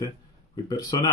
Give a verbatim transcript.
quei personaggi